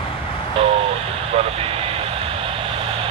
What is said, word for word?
So it's going to be